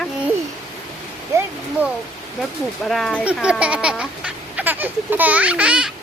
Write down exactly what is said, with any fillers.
รถบุบรถบุบอะไรคะ